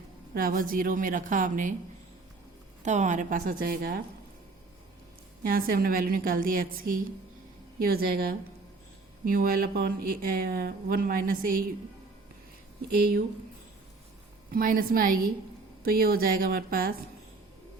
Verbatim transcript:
बराबर ज़ीरो में रखा हमने, तब हमारे पास आ जाएगा, यहाँ से हमने वैल्यू निकाल दी एक्स की, ये हो जाएगा mu L upon one minus A A you, minus में आएगी तो ये हो जाएगा हमारे पास